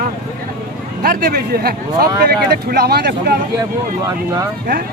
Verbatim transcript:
घर दे बेचे है सब पे के ठुला मां दे ठुला लो हैं